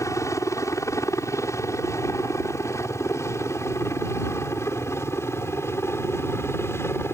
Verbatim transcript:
(no speech)